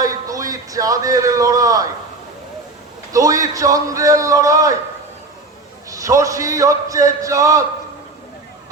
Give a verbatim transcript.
দুই চাঁদের লড়াই, দুই চন্দ্রের লড়াই। শশী হচ্ছে চাঁদ,